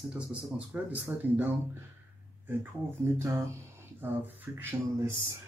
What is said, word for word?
meters per second squared is sliding down a twelve meter uh, frictionless